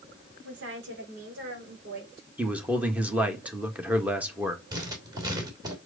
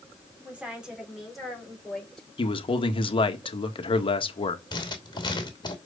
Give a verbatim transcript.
When scientific means are employed. He was holding his light to look at her last work.